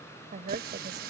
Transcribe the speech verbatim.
I heard that this